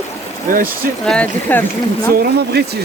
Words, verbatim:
Ja, shit. Ouais, du coup, sono ma british.